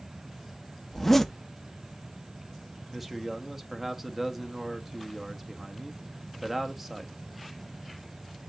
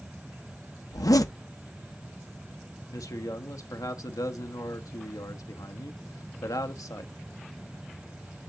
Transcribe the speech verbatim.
Mister Young was perhaps a dozen or two yards behind me, but out of sight.